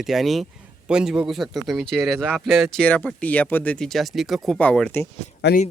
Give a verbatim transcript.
आणि पंच बघू शकता तुम्ही चेहऱ्याचा. आपल्याला चेहरापट्टी या पद्धतीची असली का खूप आवडते आणि